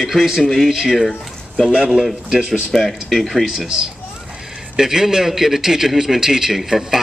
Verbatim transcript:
Increasingly each year, the level of disrespect increases. If you look at a teacher who's been teaching for five